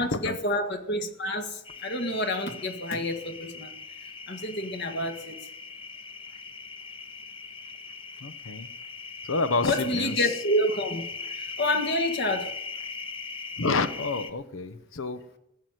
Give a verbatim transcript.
want to get for her for Christmas. I don't know what I want to get for her yet for Christmas. I'm still thinking about it. Okay. So what about What will you get siblings? for your mom? Oh, I'm the only child. Oh, okay. So